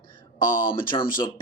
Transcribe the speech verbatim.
um, in terms of